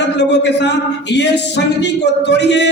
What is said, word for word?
लोगों के साथ ये संगति को तोड़िए।